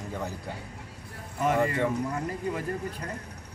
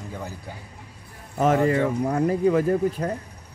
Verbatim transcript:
ये वाली का है। और, और जो मारने की वजह कुछ है?